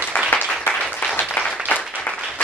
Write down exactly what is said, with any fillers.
(no speech)